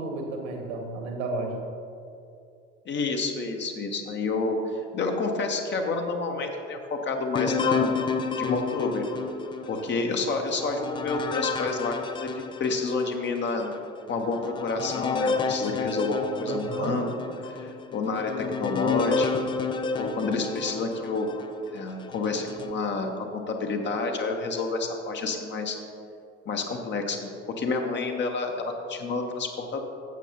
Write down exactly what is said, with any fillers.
também, então, além da loja. Isso, isso, isso. Aí eu, eu confesso que agora normalmente eu tenho focado mais na, de motor, porque eu só, eu só ajudo meus, meus pais lá quando eles precisam de mim na, com uma boa procuração, né? Precisa de resolver alguma coisa no banco, ou na área tecnológica, ou quando eles precisam que eu é, converse com a, com a contabilidade, aí eu resolvo essa parte assim mais, mais complexa. Porque minha mãe ainda ela, ela continua transportadora.